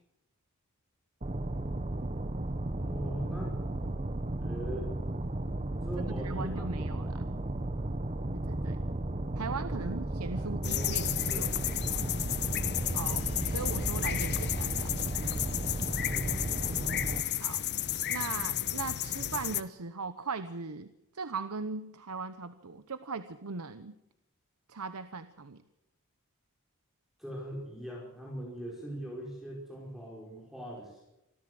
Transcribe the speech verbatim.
这个台湾就没有了，对对对，台湾可能咸酥鸡可以使用。哦，所以我说来点一下。好，那那吃饭的时候，筷子这好像跟台湾差不多，就筷子不能插在饭上面。这一样，他们也是有一些中华文化的